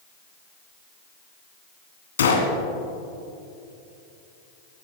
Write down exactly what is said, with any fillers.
(no speech)